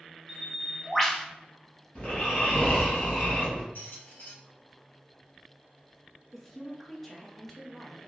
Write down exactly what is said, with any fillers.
This human creature had entered life